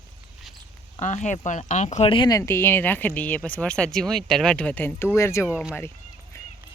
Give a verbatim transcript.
આ હે પણ આ ખડ હે ને તે એને રાખી દઈએ, પછી વરસાદ જેવું હોય ત્યારે વાઢવા થાય. તુવેર જેવો અમારી